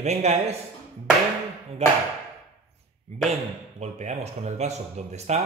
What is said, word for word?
Venga es venga. Ven, golpeamos con el vaso donde está.